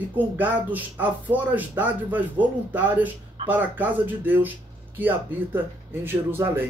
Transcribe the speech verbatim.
e com gados afora as dádivas voluntárias para a casa de Deus que habita em Jerusalém.